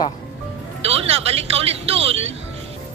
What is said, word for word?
Doon na, balik ka ulit doon.